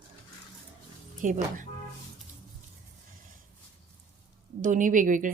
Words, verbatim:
हे बघा दोन्ही वेगवेगळे